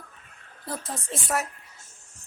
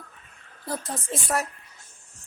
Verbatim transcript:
No, because it's like